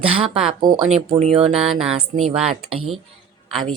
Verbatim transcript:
બધા પાપો અને પુણ્યોના નાશની વાત અહીં આવી